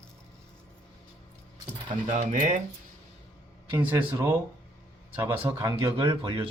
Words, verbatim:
간 다음에 핀셋으로 잡아서 간격을 벌려줍니다.